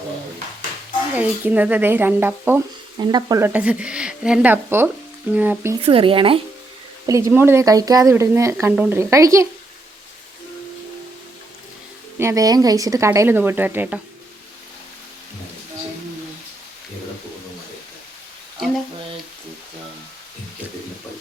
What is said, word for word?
കഴിക്കുന്നത് അതേ രണ്ടപ്പവും രണ്ടപ്പമുള്ളട്ടത് രണ്ടപ്പവും പീസ് കറിയാണേ. അപ്പോൾ ലിജിമോൾ ഇതേ കഴിക്കാതെ ഇവിടെ നിന്ന് കണ്ടുകൊണ്ടിരിക്കുക. കഴിക്കേ, ഞാൻ വേഗം കഴിച്ചിട്ട് കടയിലൊന്ന് പോയിട്ട് വരട്ടെ കേട്ടോ. എന്താ